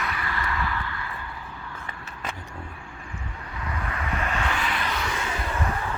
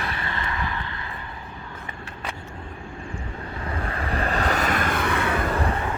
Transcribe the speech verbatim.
(no speech)